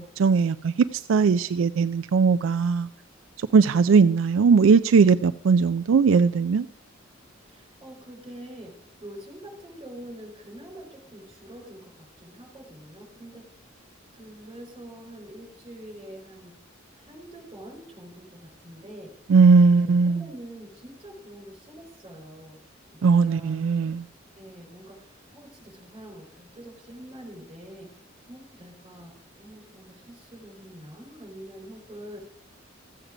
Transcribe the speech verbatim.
걱정에 약간 휩싸이시게 되는 경우가 조금 자주 있나요? 뭐 일 주일에 몇 번 정도 예를 들면? 어 그게 요즘 같은 경우는 그나마 조금 줄어든 것 같긴 하거든요. 근데 그래서 한 일 주일에 한 한두 번 정도인 것 같은데 음. 처음에는 진짜 그런 게 심했어요. 어 네. 뭔가 네 뭔가 '어 진짜 저 사람은 볼 듯 없이 한 말인데 어 내가 어 뭔가 실수를 했나?' 아니면 혹은